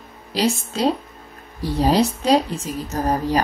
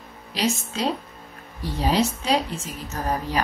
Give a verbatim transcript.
este y ya este, y seguir todavía